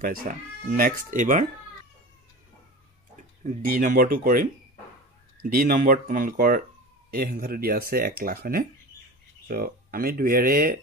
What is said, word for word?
পাইছা নেক্সট এবাৰ ডি নম্বৰটো কৰিম ডি নম্বৰ তোমালোকৰ এই সংখ্যাটো দিয়া আছে এক লাখ হয়নে সো আমি দুইৰে